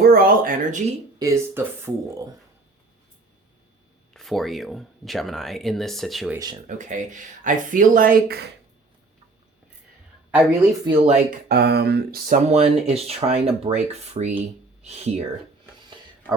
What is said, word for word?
Overall energy is the Fool for you, Gemini, in this situation, okay? I feel like, I really feel like um, someone is trying to break free here.